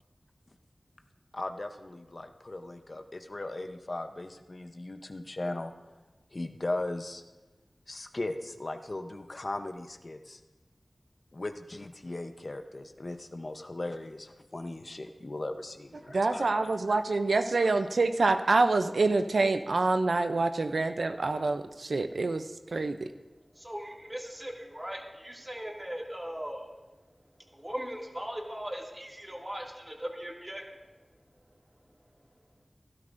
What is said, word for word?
I'll definitely like put a link up. It's Real eighty-five. Basically, it's a YouTube channel. He does skits, like he'll do comedy skits with G T A characters, and it's the most hilarious, funniest shit you will ever see. That's how I was watching yesterday on TikTok. I was entertained all night watching Grand Theft Auto shit. It was crazy. So Mississippi, right? You saying that uh, women's volleyball is easier to watch than the W N B A?